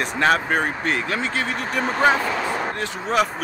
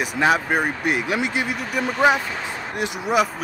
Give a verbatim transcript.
It's not very big. Let me give you the demographics. It's roughly